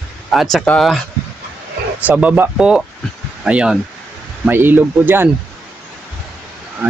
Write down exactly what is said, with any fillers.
At saka sa baba po, ayun, may ilog po dyan.